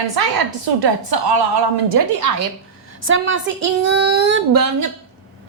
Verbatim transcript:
Dan saya sudah seolah-olah menjadi aib, saya masih inget banget